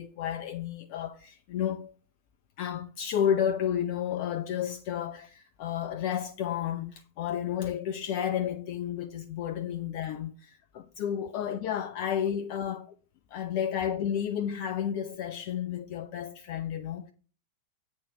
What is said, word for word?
require any uh, you know um, shoulder to you know uh, just uh, uh, rest on, or you know like to share anything which is burdening them. Uh, so uh, yeah, I uh, I- like I believe in having this session with your best friend, you know